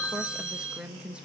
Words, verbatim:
course of this grim conspiracy